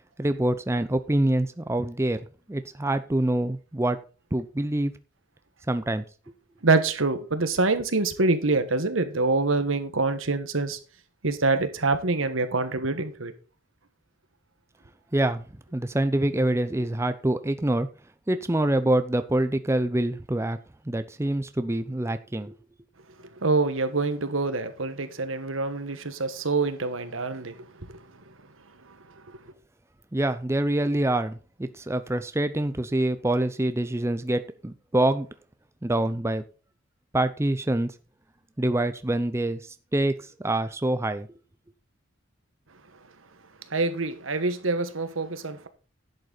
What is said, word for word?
reports and opinions out there. It's hard to know what to believe sometimes. That's true. But the sign seems pretty clear, doesn't it? The overwhelming consciences is that it's happening and we are contributing to it. Yeah, the scientific evidence is hard to ignore. It's more about the political will to act that seems to be lacking. Oh, you're going to go there. Politics and environmental issues are so intertwined, aren't they? Yeah, they really are. It's uh, frustrating to see policy decisions get bogged down by partitions divides when the stakes are so high. I agree. I wish there was more focus on